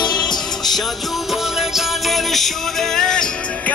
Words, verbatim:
সাজু বলে গানের সুরে